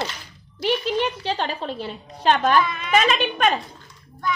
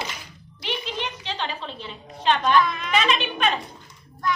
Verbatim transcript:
ਵੀ ਕਿੰਨੀਆਂ ਚੀਜ਼ਾਂ ਤੁਹਾਡੇ ਕੋਲ ਗਈਆਂ ਨੇ। ਸ਼ਾਬਾਸ਼। ਪਹਿਲਾ ਡਿੰਪਲ